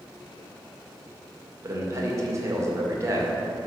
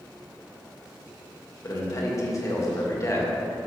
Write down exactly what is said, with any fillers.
But in petty details of every day,